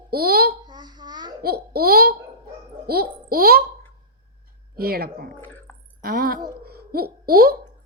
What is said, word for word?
ಓ ಓ ಓ ಓ ಓ ಹೇಳಪ್ಪ ಆ ಉ ಉ